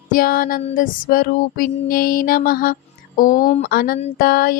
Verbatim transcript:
नित्यानन्दस्वरूपिण्यै नमः। ॐ अनन्ताय